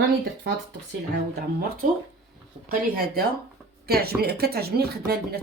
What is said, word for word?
راني درت في هذا الطبسيل عاود عمرته وبقى لي هذا. كيعجبني كتعجبني الخدمه البنات